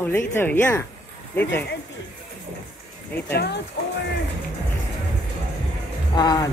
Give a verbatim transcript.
Oh, later, yeah. Later. Later. Uh,